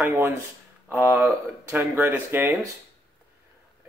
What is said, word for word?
Penguins uh, ten greatest games.